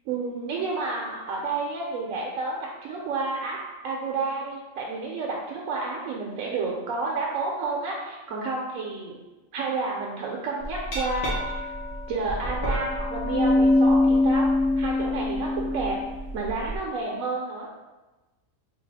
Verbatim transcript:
Ừ, nếu như mà ở đây á, thì để tớ đặt trước qua app Agoda đi, tại vì nếu như đặt trước qua app thì mình sẽ được có giá tốt hơn á, còn không thì hay là mình thử cân nhắc qua The Anam hoặc là Mia Resort thì sao? Hai chỗ này thì nó cũng đẹp mà giá nó mềm hơn nữa.